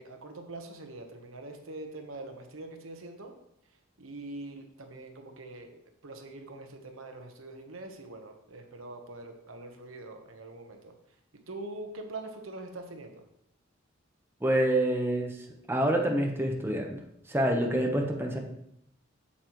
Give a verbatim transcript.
A corto plazo sería terminar este tema de la maestría que estoy haciendo y también como que proseguir con este tema de los estudios de inglés y bueno, espero poder hablar fluido en algún momento. ¿Y tú qué planes futuros estás teniendo? Pues ahora también estoy estudiando. O sea, lo que he puesto a pensar